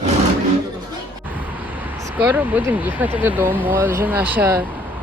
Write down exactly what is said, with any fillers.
Скоро будемо їхати додому, адже наша